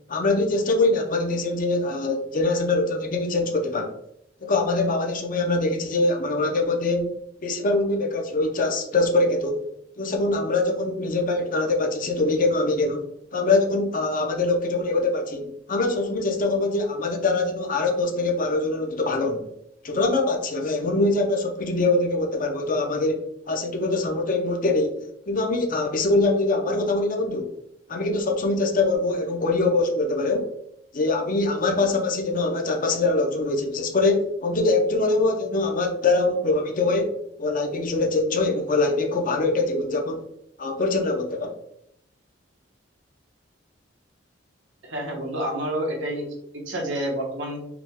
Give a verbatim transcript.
আমরা যদি চেষ্টা করি না আমাদের দেশের যে জেনারেশনটা রয়েছে তাদেরকে কিন্তু চেঞ্জ করতে পারবো। দেখো আমাদের বাবাদের সময় আমরা দেখেছি যে মানে ওনাদের মধ্যে বেশিরভাগ কিন্তু বেকার ছিল, ওই চাষ টাস করে খেত। তো সেখন আমরা যখন নিজের পায়ে দাঁড়াতে পারছি, সে তুমি কেন আমি কেন, তো আমরা যখন আহ, আমাদের লক্ষ্যে যখন এগোতে পারছি, আমরা সবসময় চেষ্টা করবো যে আমাদের দ্বারা যেন আরো দশ থেকে বারো জনের অন্তত ভালো হয়। যতটা আমরা পাচ্ছি, আমরা এমন নয় যে আমরা সবকিছু দিয়ে ওদেরকে করতে পারবো, তো আমাদের আহ, সেটুকু তো সামর্থ্য এই মুহূর্তে নেই। কিন্তু আমি আহ, বিশেষ করে আমি যদি আমার কথা বলি না বন্ধু, আমি কিন্তু সবসময় চেষ্টা করবো এবং করিও অবশ্য করতে পারে যে আমি আমার পাশাপাশি যেন আমার চারপাশে যারা লোকজন রয়েছে, বিশেষ করে অন্তত একজন হলেও যেন আমার দ্বারা প্রভাবিত হয়ে ওর লাইফে কিছুটা চেঞ্জ হয় এবং ওর লাইফে খুব ভালো একটা জীবনযাপন আহ, পরিচালনা করতে পারে। হ্যাঁ হ্যাঁ বন্ধু, আমারও এটাই ইচ্ছা যে বর্তমান